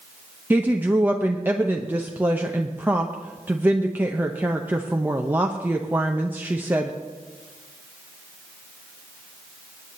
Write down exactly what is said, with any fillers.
Katie drew up in evident displeasure and prompt to vindicate her character for more lofty acquirements, she said,